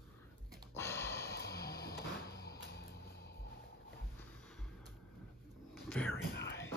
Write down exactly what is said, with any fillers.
Very nice.